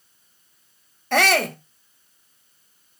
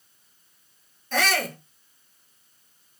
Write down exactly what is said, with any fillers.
Hey!